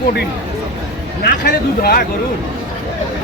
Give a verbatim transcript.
Protein না খাইলে দুধ হয় গরুর।